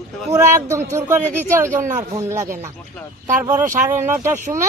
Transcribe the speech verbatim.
পুরো একদম চুর করে দিচ্ছে, ওই জন্য আর ফোন লাগে না। তারপরে সাড়ে নটার সময়